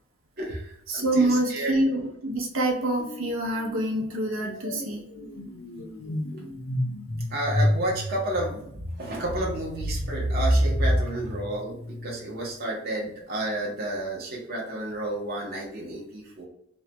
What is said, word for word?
So mostly, which type of you are going through that to see? Uh, I've watched a couple of couple of movies for uh, Shake Rattle and Roll because it was started uh, the Shake Rattle and Roll one nineteen eighty four.